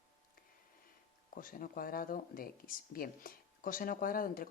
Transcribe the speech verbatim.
Coseno cuadrado de x. Bien, coseno cuadrado entre